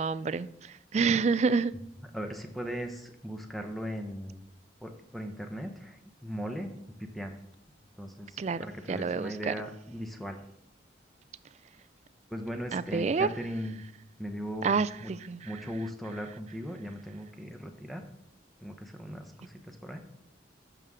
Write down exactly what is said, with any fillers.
hombre. A ver si puedes buscarlo en, por, por internet, mole y pipián. Entonces, Claro, para que te ya lo des voy a una buscar. idea visual. Pues bueno, A este, ver. Catherine, me dio Ah, sí. mucho, mucho gusto hablar contigo. Ya me tengo que retirar. Tengo que hacer unas cositas por ahí.